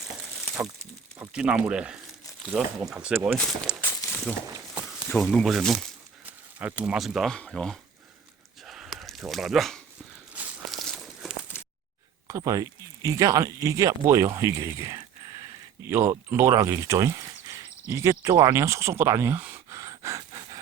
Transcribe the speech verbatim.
박, 박쥐나무래. 그죠? 이건 박새고. 그죠? 저 눈 보세요, 눈. 아직도 많습니다. 요. 자, 이렇게 올라갑니다. 그 봐요. 이게, 이게 뭐예요? 이게, 이게. 요, 노랗게 있죠? 이게 쪽 아니에요? 속성꽃 아니에요?